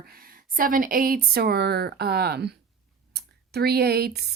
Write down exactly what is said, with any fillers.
seven eighths or um, three eighths